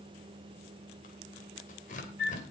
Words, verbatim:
(no speech)